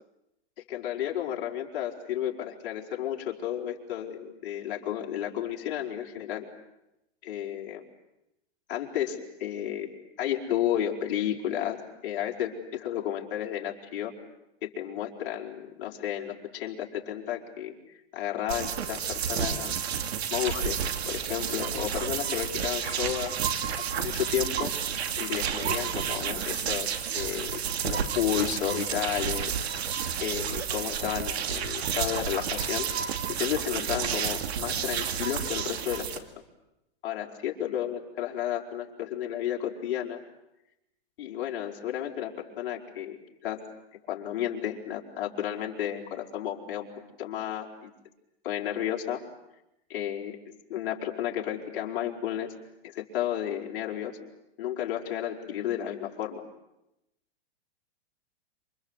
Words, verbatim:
Es que en realidad como herramienta sirve para esclarecer mucho todo esto de, de la, co- de la cognición a nivel general. Eh, Antes eh, hay estudios, películas, eh, a veces esos documentales de Nat Geo que te muestran, no sé, en los ochenta setenta que agarraban quizás personas monjes, por ejemplo, o personas que practicaban yoga hace mucho tiempo y les medían como, no sé, estos, eh, los pulsos vitales, eh, cómo estaban en estado de relajación y siempre se notaban como más tranquilos que el resto de las personas. Ahora, si esto lo trasladas a una situación de la vida cotidiana, y bueno, seguramente una persona que quizás eh, cuando miente, na- naturalmente el corazón bombea un poquito más y se pone nerviosa, eh, es una persona que practica mindfulness, ese estado de nervios, nunca lo va a llegar a adquirir de la misma forma.